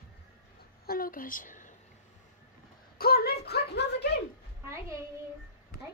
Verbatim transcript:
Hello guys. Come on, let's crack another game. Hi guys.